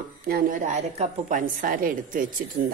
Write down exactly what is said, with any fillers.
ഞാൻ ഒരു അര കപ്പ് പഞ്ചസാര എടുത്ത് വെച്ചിട്ടുണ്ട്.